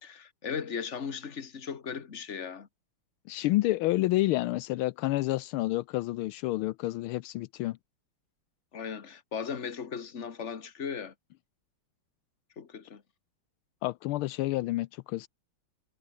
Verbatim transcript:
Evet, yaşanmışlık hissi çok garip bir şey ya. Şimdi öyle değil yani. Mesela kanalizasyon oluyor, kazılıyor, şu oluyor, kazılıyor, hepsi bitiyor. Aynen. Bazen metro kazısından falan çıkıyor ya. Çok kötü. Aklıma da şey geldi, metro kazı.